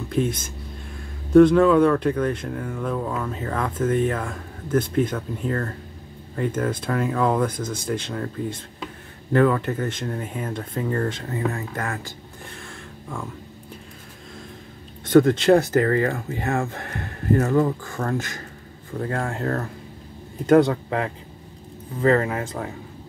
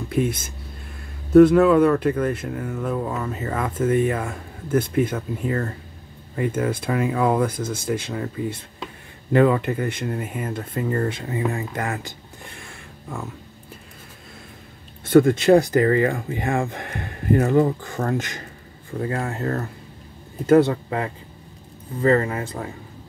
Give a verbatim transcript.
piece. There's no other articulation in the lower arm here after the uh, this piece up in here. Right there is turning. Oh, this is a stationary piece. No articulation in the hands or fingers or anything like that. Um, so the chest area, we have, you know, a little crunch for the guy here. He does look back very nicely.